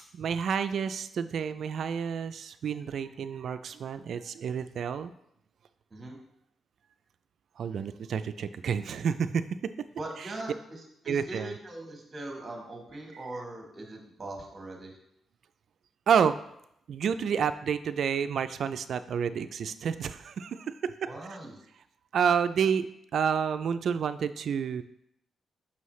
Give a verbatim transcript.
My highest today, my highest win rate in marksman, it's Irithel. Hold on, let me try to check again. But yeah, Yeah, is is Irithel. Irithel still um O P or is it buff already? Oh, due to the update today, marksman is not already existed. Why? uh, they uh, Moonton wanted to